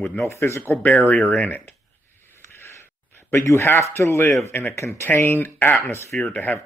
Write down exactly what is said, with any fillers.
with no physical barrier in it. But you have to live in a contained atmosphere to have